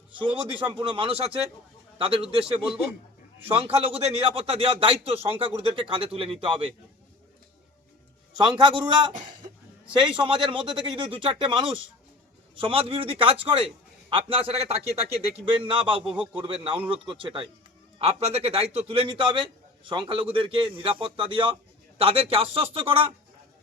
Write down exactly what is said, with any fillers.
শুভবুদ্ধি সম্পূর্ণ মানুষ আছে, তাদের উদ্দেশ্যে বলবো সংখ্যালঘুদের নিরাপত্তা দেওয়ার দায়িত্ব সংখ্যাগুরুদেরকে কাঁধে তুলে নিতে হবে। সংখ্যাগুরুরা সেই সমাজের মধ্যে থেকে যদি দু চারটে মানুষ সমাজ বিরোধী কাজ করে, আপনারা সেটাকে তাকিয়ে তাকিয়ে দেখবেন না বা উপভোগ করবেন না। অনুরোধ করছে এটাই, আপনাদেরকে দায়িত্ব তুলে নিতে হবে, সংখ্যালঘুদেরকে নিরাপত্তা দেওয়া, তাদেরকে আশ্বস্ত করা